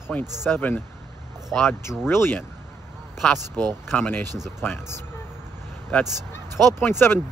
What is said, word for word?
point seven quadrillion possible combinations of plants. That's twelve point seven